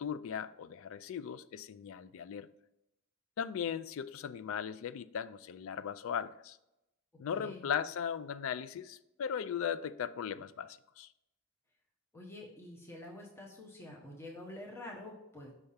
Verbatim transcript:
turbia o deja residuos es señal de alerta. También si otros animales le evitan o si hay larvas o algas. No Ok. reemplaza un análisis, pero ayuda a detectar problemas básicos. Oye, y si el agua está sucia o llega a oler raro, pues